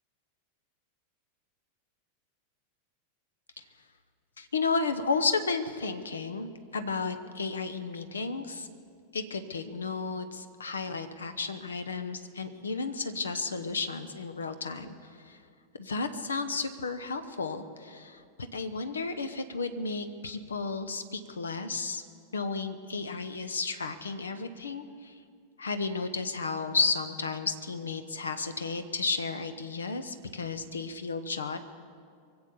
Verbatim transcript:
You know, I've also been thinking about A I in meetings. It could take notes, highlight action items, and even suggest solutions in real time. That sounds super helpful, but I wonder if it would make people speak less, knowing A I is tracking everything. Have you noticed how sometimes teammates hesitate to share ideas because they feel judged?